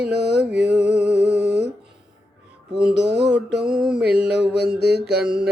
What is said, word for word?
I love you. பூந்தோட்டம் மெல்ல வந்து கண்ண